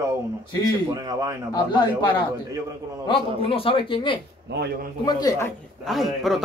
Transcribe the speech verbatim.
a uno sí. y se ponen a vaina. Hablar disparate. Ellos creen que uno no, no porque uno sabe quién es. No, ellos creen que uno no sabe. Ay, ay, pero